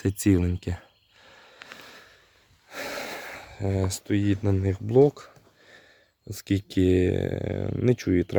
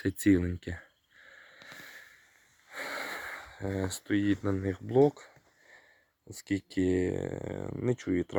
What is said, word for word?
Те ціленьке. Стоїть на них блок, оскільки не чує